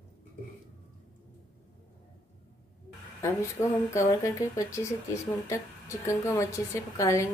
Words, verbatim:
अब इसको हम कवर करके पच्चीस से तीस मिनट तक चिकन को हम अच्छे से पका लेंगे।